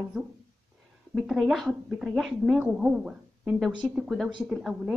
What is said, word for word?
عايزه، بتريحه بتريحي دماغه هو من دوشتك ودوشه الاولاد.